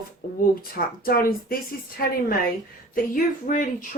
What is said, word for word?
water. Darlings, this is telling me that you've really